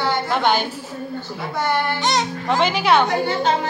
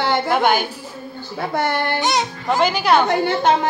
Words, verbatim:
Bye-bye. Bye-bye. Bye-bye na ikaw. Bye-bye na, tama.